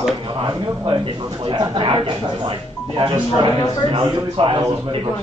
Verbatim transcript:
I'm gonna play paper plates and napkins and like just try to you know, pile of paper